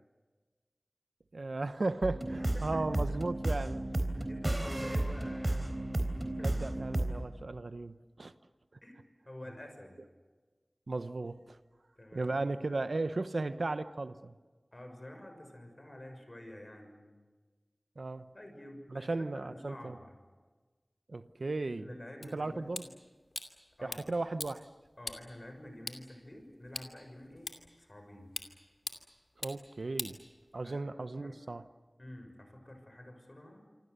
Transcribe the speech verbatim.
اه مظبوط فعلا. تصدق فعلا هو سؤال غريب. هو الأسد. مظبوط. تمام. يبقى انا كده ايه، شوف سهلتها عليك خالص أهو. اه بصراحة انت سهلتها عليا شوية يعني. اه طيب علشان أسألك عشان ت... صعب. اوكي. احنا انت اللي لعبنا عليك الدور. جيمين. احنا كده اه واحد واحد. اه احنا لعبنا جيمين سهلين، نلعب بقى جيمين ايه صعبين. اوكي. عاوزين عاوزين أفكر الصعب. امم أفكر في حاجة بسرعة.